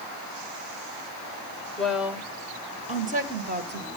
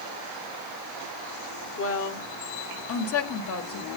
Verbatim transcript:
Well, ang second thought,